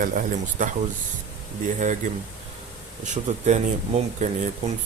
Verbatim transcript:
الأهلي مستحوذ بيهاجم. الشوط الثاني ممكن يكون